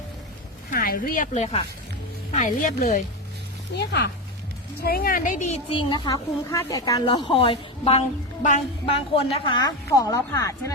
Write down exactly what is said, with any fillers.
หายเรียบเลยค่ะหายเรียบเลยนี่ค่ะใช้งานได้ดีจริงนะคะคุ้มค่าแก่การรอคอยบางบางบางคนนะคะของเราขาดใช่ไหม